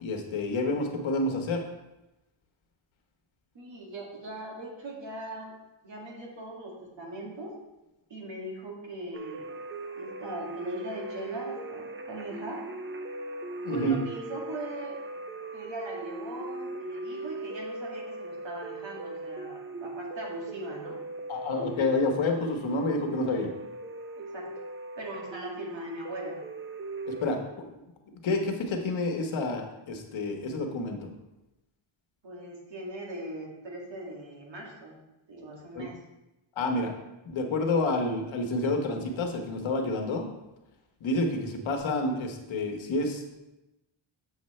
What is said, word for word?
y, este, y ahí vemos qué podemos hacer. Sí, ya, ya, de hecho ya, ya me dio todos los testamentos y me dijo que esta, que la hija de Chela, esta vieja, pues uh-huh. lo que hizo fue que ella la llevó y le dijo y que ella no sabía que se lo estaba dejando, o sea, aparte abusiva, ¿no? Ah, que ella fue, puso su nombre y dijo que no sabía. Exacto, pero no está la firma de mi abuela. Espera, ¿qué, qué fecha tiene esa, este, ese documento? Pues tiene de trece de marzo, digo, hace un mes. Ah, mira, de acuerdo al, al licenciado Transitas, el que nos estaba ayudando, dice que, que si pasan, este, si es